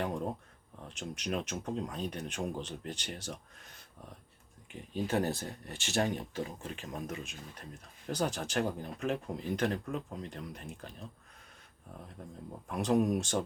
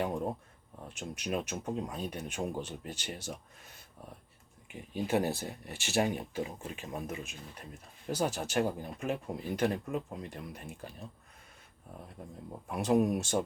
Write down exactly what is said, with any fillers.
방향으로 어, 좀 중력 중폭이 많이 되는 좋은 것을 배치해서 어, 이렇게 인터넷에 지장이 없도록 그렇게 만들어 주면 됩니다. 회사 자체가 그냥 플랫폼, 인터넷 플랫폼이 되면 되니까요. 어, 그 다음에 뭐 방송 서비스